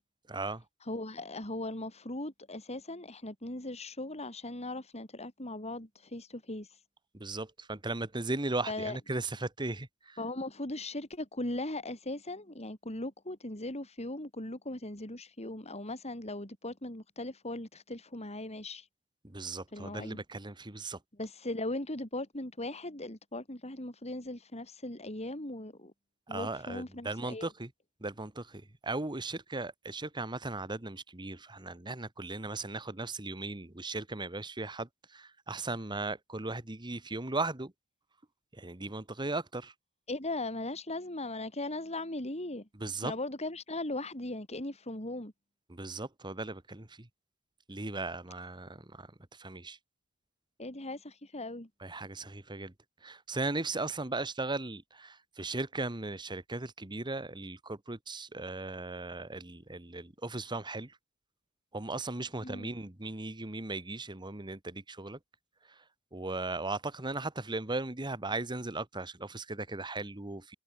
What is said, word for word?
اه. هو هو المفروض اساسا احنا بننزل الشغل عشان نعرف نتراكت مع بعض face to face. بالظبط، فانت لما تنزلني لوحدي انا كده استفدت ايه؟ فهو المفروض الشركة كلها اساسا يعني كلكم تنزلوا في يوم وكلكم ما تنزلوش في يوم، او مثلا لو ديبارتمنت مختلف هو اللي تختلفوا معاه ماشي في بالظبط، هو ده اللي المواعيد. بتكلم فيه بالظبط. بس لو انتوا ديبارتمنت واحد، الديبارتمنت واحد المفروض ينزل في نفس الايام و work from اه، home في ده نفس الايام. المنطقي. ده المنطقي، او الشركه الشركه عامه عددنا مش كبير، فاحنا ان احنا كلنا مثلا ناخد نفس اليومين والشركه ما يبقاش فيها حد، احسن ما كل واحد يجي في يوم لوحده. يعني دي منطقيه اكتر. ايه ده ملهاش لازمة، ما انا كده نازلة اعمل ايه؟ ما انا بالظبط. برضو كده بشتغل لوحدي يعني كأني from home. بالظبط، هو ده اللي بتكلم فيه. ليه بقى؟ ما ما, ما تفهميش. ايه دي حاجة سخيفة قوي. هي حاجه سخيفه جدا. بس انا نفسي اصلا بقى اشتغل في شركه من الشركات الكبيره الكوربريتس، آه ال- ال- الاوفيس بتاعهم حلو. هم اصلا مش مم. مهتمين بمين يجي ومين ما يجيش، المهم ان انت ليك شغلك. و... واعتقد ان انا حتى في الانفايرمنت دي هبقى عايز انزل اكتر عشان الاوفيس كده كده حلو.